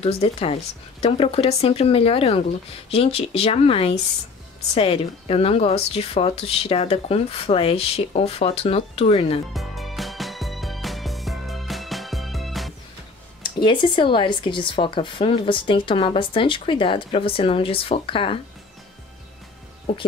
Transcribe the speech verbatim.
dos detalhes. Então procura sempre o melhor ângulo. Gente, jamais, sério, eu não gosto de fotos tirada com flash ou foto noturna. E esses celulares que desfoca fundo, você tem que tomar bastante cuidado para você não desfocar o que